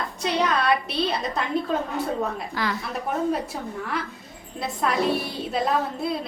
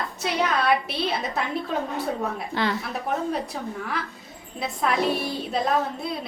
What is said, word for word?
பச்சையா ஆட்டி அந்த தண்ணி குழம்புன்னு சொல்லுவாங்க, அந்த குழம்பு வச்சோம்னா இந்த சளி இதெல்லாம் வந்து